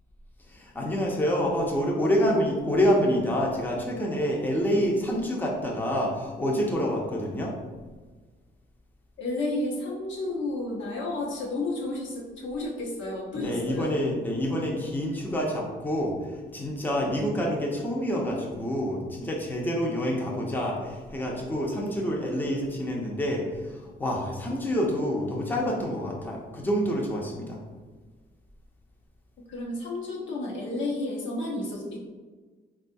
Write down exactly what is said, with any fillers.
안녕하세요. 어, 저 오래, 오래간만이, 오래간만이다. 제가 최근에 엘에이 삼 주 갔다가 어제 돌아왔거든요. 엘에이에 삼 주나요? 진짜 너무 좋으셨, 좋으셨겠어요. 네, 어떠셨어요? 이번에, 네, 이번에 긴 휴가 잡고 진짜 미국 가는 게 처음이어가지고 진짜 제대로 여행 가보자 해가지고 삼 주를 엘에이에서 지냈는데 와, 삼 주여도 너무 짧았던 것 같아요. 그 정도로 좋았습니다. 그러면 삼 주 동안 엘에이에서만 있었,